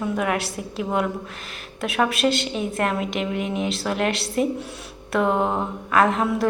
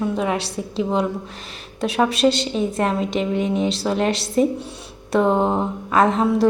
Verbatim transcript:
সুন্দর আসছে কি বলবো। তো সবশেষ এই যে আমি টেবিলে নিয়ে চলে আসছি। তো আলহামদুলিল্লাহ